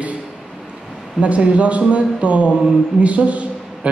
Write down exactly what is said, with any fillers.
Να ξεριζώσουμε το μίσος